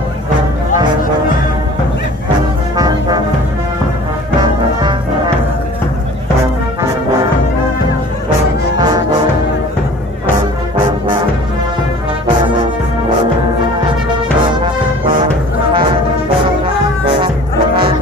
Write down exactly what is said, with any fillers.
(no speech)